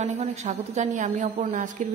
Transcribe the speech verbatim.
অনেক অনেক স্বাগত জানিয়ে আমি অপর্ণা আজকের